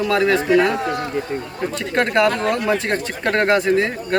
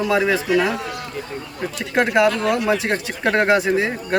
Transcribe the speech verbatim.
మారి వేసుకున్నా చిక్కటి కాపు కూడా మంచిగా చిక్కటిగా కాసింది.